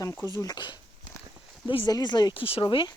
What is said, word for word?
Там козульки. Десь залізла в якісь рови.